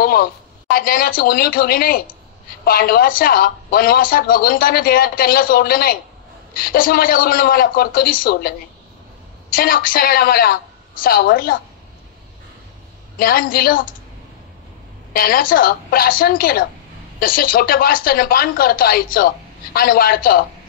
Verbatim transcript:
हो मग अज्ञानाची उणीव ठेवली नाही. पांडवाच्या वनवासात भगवंतानं देहात त्यांना सोडलं नाही, तसं माझ्या गुरुनं मला कधीच सोडलं नाही. क्षणाक्षराला मला सावरलं, ज्ञान दिलं, ज्ञानाचं प्राशन केलं. जसं छोटं बाळ स्तनपान करतं आईचं आणि वाढतं,